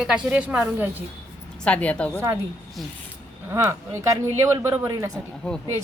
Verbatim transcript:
एक अशी रेश मारून घ्यायची साधी आता साधी हा कारण ही लेवल बरोबर येण्यासाठी.